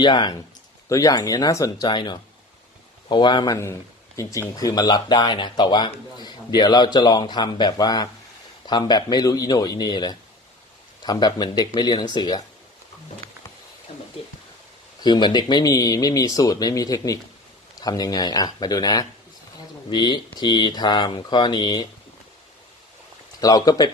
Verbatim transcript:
อย่างตัวอย่างนี้น่าสนใจเนาะเพราะว่ามันจริงๆคือมันรัดได้นะแต่ว่าเดี๋ยวเราจะลองทำแบบว่าทำแบบไม่รู้อีโหน่อีเหน่เลยทำแบบเหมือนเด็กไม่เรียนหนังสืออะคือเหมือนเด็กไม่มีไม่มีสูตรไม่มีเทคนิคทำยังไงอ่ะมาดูนะวิธีทำข้อนี้เราก็ไป